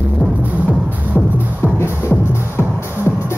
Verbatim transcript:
(no speech)